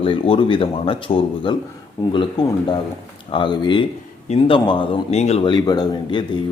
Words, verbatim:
ஒரு விதமான சோர்வுகள் உங்களுக்கு உண்டாகும். ஆகவே இந்த மாதம் நீங்கள் வழிபட வேண்டிய தெய்வம்